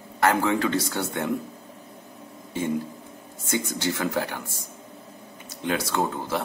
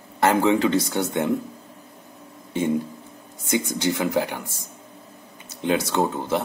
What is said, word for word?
I am going to discuss them in six different patterns. Let's go to the